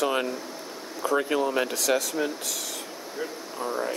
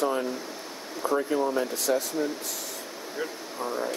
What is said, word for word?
On curriculum and assessment. Good. All right.